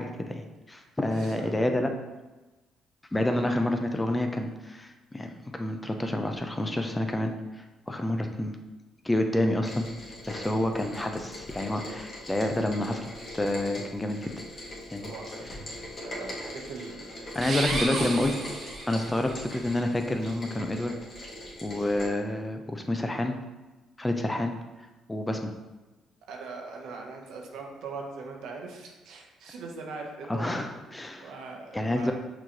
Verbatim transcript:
كده يعني. فالعيادة لأ، بعيدا من آخر مرة سمعت الأغنية كان يعني ممكن من تلتاشر اربعتاشر خمستاشر سنة كمان، وآخر مرة جه قدامي أصلا. بس هو كان حدث يعني، هو العيادة لما حصلت آه، كان جامد جدا يعني. أنا عايز أقول لك دلوقتي لما قلت، أنا استغربت فكرة إن أنا فاكر إن هما كانوا إدوارد و... واسمه إيه، سرحان، خالد سرحان وبسمة. انا انا انا هنسى اسمائهم طبعا زي ما انت عارف بس انا عارف ادوارد و... يعني عايز و...